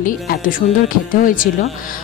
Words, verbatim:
এত সুন্দর খেতে হয়েছিল।